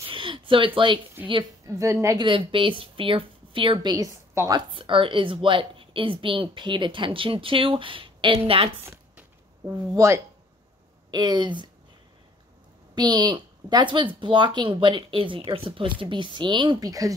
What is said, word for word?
So it's like if the negative based fear fear-based thoughts are is what is being paid attention to, and that's what is being that's what's blocking what it is that you're supposed to be seeing, because